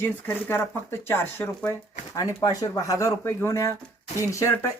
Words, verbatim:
Jeans खरेदी करा फक्त चारशे रुपये आणि पाचशे रुपये हजार रुपये घेऊन या. तीन शर्ट